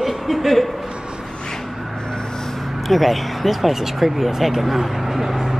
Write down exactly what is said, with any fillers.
Okay, this place is creepy as heck at night.